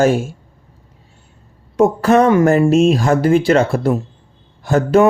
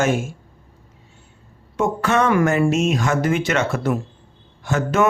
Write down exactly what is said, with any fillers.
ਭੁੱਖਾਂ ਮੈਂਡੀ ਹੱਦ ਵਿੱਚ ਰੱਖ ਦੂੰ, ਹੱਦੋਂ